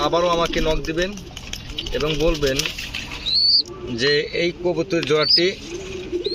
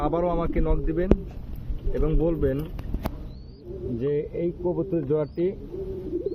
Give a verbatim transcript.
আবারও আমাকে নক দিবেন এবং বলবেন যে এই কবুতর জোড়াটি